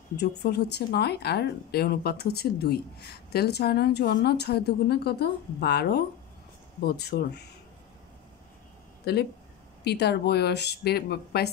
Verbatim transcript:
যোগফল হচ্ছে নয় আর এই অনুপাত হচ্ছে দুই। তাহলে ছয় নয় চুয়ান্ন, ছয় দুগুণে কত? বারো বছর। তাহলে পিতার বয়স